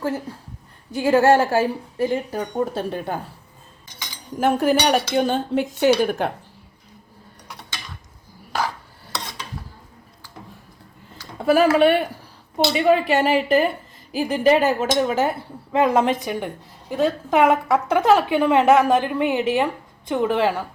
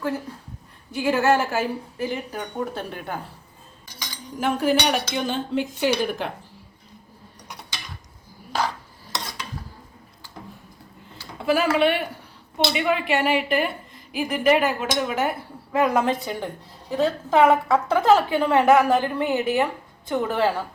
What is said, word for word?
കുഞ്ഞ് ജീരകാലക്കായും ഇതിൽ ഇട്ട് കൊടുത്തിട്ടുണ്ട് കേട്ടോ. നമുക്കിതിനെ ഇളക്കി ഒന്ന് മിക്സ് ചെയ്തെടുക്കാം. അപ്പോൾ നമ്മൾ പൊടി കുഴയ്ക്കാനായിട്ട് ഇതിൻ്റെ ഇടയിൽ കൂടെ ഇവിടെ വെള്ളം വെച്ചിട്ടുണ്ട്. ഇത് തിള അത്ര തിളയ്ക്കൊന്നും വേണ്ട, എന്നാലൊരു മീഡിയം ചൂട് വേണം.